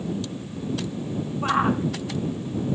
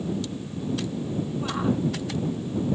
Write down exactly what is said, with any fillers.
Wow.